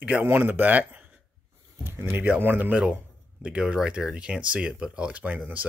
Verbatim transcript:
you got one in the back, and then you've got one in the middle that goes right there. You can't see it, but I'll explain that in a second.